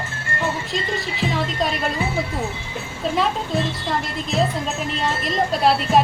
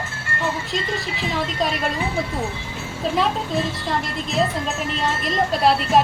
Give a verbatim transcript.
ಹಾಗೂ ಕ್ಷೇತ್ರ ಶಿಕ್ಷಣಾಧಿಕಾರಿಗಳು ಮತ್ತು ಕರ್ನಾಟಕ ರಕ್ಷಣಾ ವೇದಿಕೆಯ ಸಂಘಟನೆಯ ಎಲ್ಲ ಪದಾಧಿಕಾರಿ